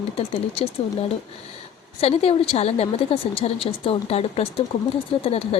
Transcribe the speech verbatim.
పండితులు తెలియజేస్తూ ఉన్నాడు. శనిదేవుడు చాలా నెమ్మదిగా సంచారం చేస్తూ ఉంటాడు. ప్రస్తుతం కుంభరాశిలో తన